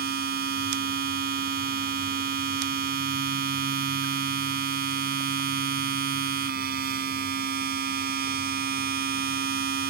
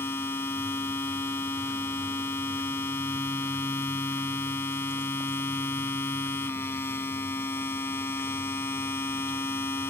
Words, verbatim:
(no speech)